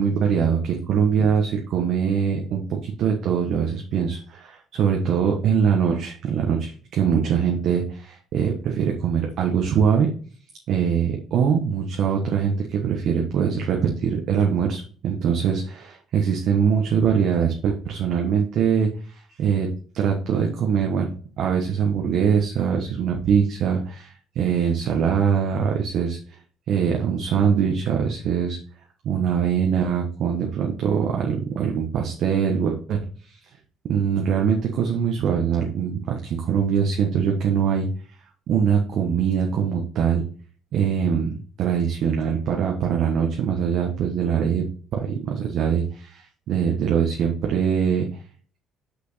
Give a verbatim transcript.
muy variado. Aquí en Colombia se come un poquito de todo, yo a veces pienso, sobre todo en la noche, en la noche, que mucha gente eh, prefiere comer algo suave eh, o mucha otra gente que prefiere pues repetir el almuerzo. Entonces existen muchas variedades. Pe- Personalmente eh, trato de comer, bueno, a veces hamburguesa, a veces una pizza, eh, ensalada, a veces eh, un sándwich, a veces una avena con de pronto al- algún pastel. Bueno, mm, realmente cosas muy suaves. ¿No? Al- Aquí en Colombia siento yo que no hay una comida como tal em, tradicional para, para la noche, más allá pues de la arepa y más allá de, de, de lo de siempre.